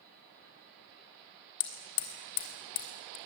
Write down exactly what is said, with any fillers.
(no speech)